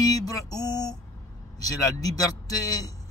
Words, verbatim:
libre où j'ai la liberté